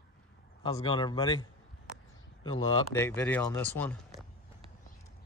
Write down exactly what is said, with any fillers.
How's it going, everybody? Doing a little update video on this one.